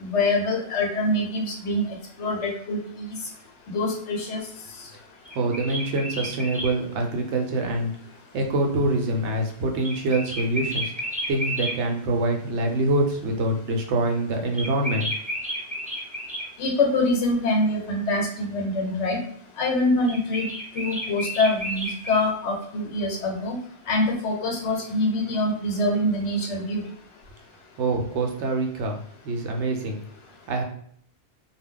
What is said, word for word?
viable alternatives being explored that could ease those pressures? Oh, they mentioned sustainable agriculture and ecotourism as potential solutions, things that can provide livelihoods without destroying the environment. Ecotourism can be a fantastic when done right. I went on a trip to Costa Rica a few years ago, and the focus was heavily on preserving the nature beauty. Oh, Costa Rica is amazing. I